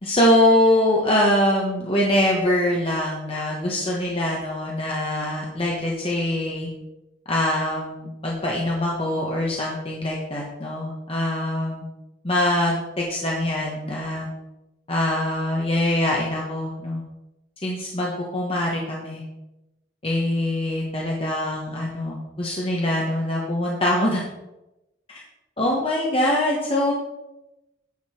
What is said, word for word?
So, um, whenever lang na gusto nila 'no, na like let's say, um, magpainom ako or something like that 'no, um, mag-text lang 'yan na, ah, yayayain ako 'no. Since magkukumare kami, eh, talagang ano, gusto nila 'no na pumunta ako na oh my God! So